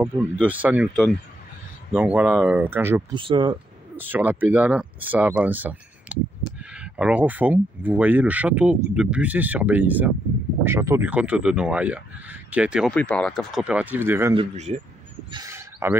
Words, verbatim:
de cent newtons. Donc voilà, quand je pousse sur la pédale, ça avance. Alors au fond, vous voyez le château de Buzet-sur-Béziers, le château du comte de Noailles, qui a été repris par la cave coopérative des vins de Buzet, avec